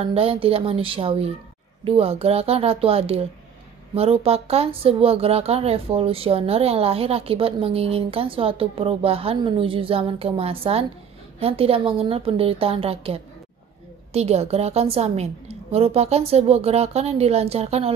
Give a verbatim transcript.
Anda yang tidak manusiawi. Dua. Gerakan Ratu Adil merupakan sebuah gerakan revolusioner yang lahir akibat menginginkan suatu perubahan menuju zaman keemasan yang tidak mengenal penderitaan rakyat. Tiga. Gerakan Samin merupakan sebuah gerakan yang dilancarkan oleh